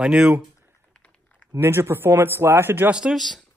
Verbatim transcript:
my new Ninja Performance Slash Adjusters.